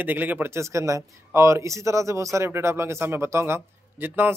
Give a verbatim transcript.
देख लेके परचेस करना है। और इसी तरह से बहुत सारे अपडेट आप लोगों के सामने बताऊँगा। जितना